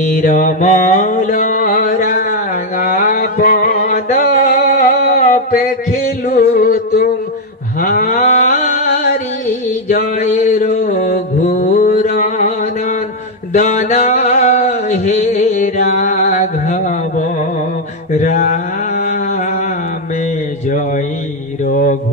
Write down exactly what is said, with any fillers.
নিরমলরাঙা পদ পেখিলু তুম হারি জয় রঘুরনন্দন হে রাঘব রামে জয় রঘু।